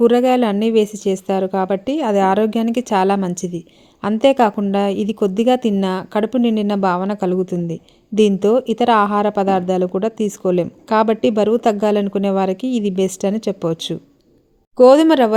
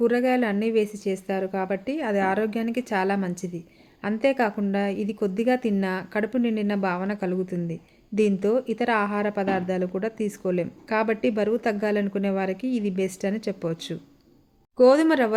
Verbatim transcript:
కూరగాయలు అన్నీ వేసి చేస్తారు కాబట్టి అది ఆరోగ్యానికి చాలా మంచిది. అంతేకాకుండా ఇది కొద్దిగా తిన్నా కడుపు నిండిన భావన కలుగుతుంది. దీంతో ఇతర ఆహార పదార్థాలు కూడా తీసుకోలేం. కాబట్టి బరువు తగ్గాలనుకునే వారికి ఇది బెస్ట్ అని చెప్పవచ్చు. గోధుమ రవ్వ